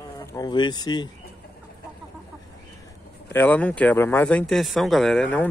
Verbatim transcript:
Vamos ver se ela não quebra. Mas a intenção, galera, é não